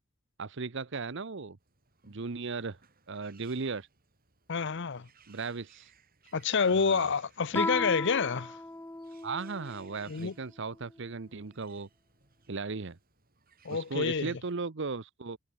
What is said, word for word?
Africa का है ना वो, जूनियर डिविलियर हाँ हाँ। ब्रेविस। अच्छा वो हाँ अ- अफ्रीका का है क्या? हाँ हाँ हाँ, वो अफ्रीकन साउथ अफ्रीकन टीम का वो खिलाड़ी है। उसको ओके। इसलिए तो लोग उसको